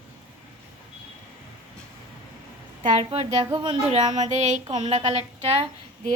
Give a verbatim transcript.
তারপর দেখো বন্ধুরা আমাদের এই কমলা কালারটা দিয়ে